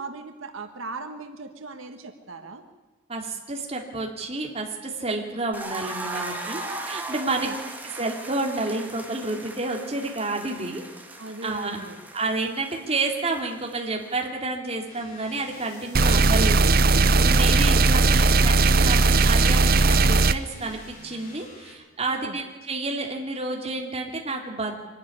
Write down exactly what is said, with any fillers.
హాబీని ప్ర ఆహ్, ప్రారంభించొచ్చు అనేది చెప్తారా? ఫస్ట్ స్టెప్ వచ్చి ఫస్ట్ సెల్ఫ్‌గా ఉండాలండి మనకి. అంటే మనకి సెల్ఫ్‌గా ఉండాలి. ఇంకొకళ్ళు రుద్దితే వచ్చేది కాదిది. అదే. ఆ! అదే. అదేంటంటే చేస్తాము. ఇంకొకళ్ళు చెప్పారు కదా అని చేస్తాము గానీ అది కంటిన్యూ అవ్వలేదు. నేనే ఇట్లాంటి అదే నాకు డిఫరెన్స్ కనిపిచ్చింది. అది నేను చెయ్యలేని రోజేంటంటే నాకు బద్